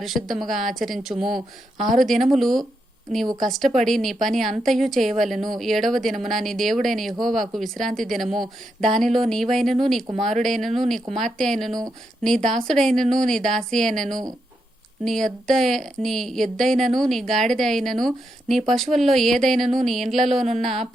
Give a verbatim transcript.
పరిశుద్ధముగా ఆచరించుము. ఆరు దినములు నీవు కష్టపడి నీ పని అంతయు చేయవలెను. ఏడవ దినమున నీ దేవుడైన యెహోవాకు విశ్రాంతి దినము. దానిలో నీవైనను నీ కుమారుడైనను నీ కుమార్తె అయినను నీ దాసుడైనను నీ దాసి అయినను నీ ఎద్ద నీ ఎద్దైనను నీ గాడిద అయినను నీ పశువుల్లో ఏదైనను నీ ఇండ్లలోనున్న